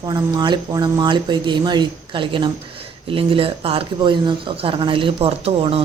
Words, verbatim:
പോകണം, മാളിൽ പോകണം, മാളിൽ പോയി ഗെയിം കഴി കളിക്കണം, ഇല്ലെങ്കിൽ പാർക്കിൽ പോയി നിന്ന് കറങ്ങണം, അല്ലെങ്കിൽ പുറത്ത് പോകണം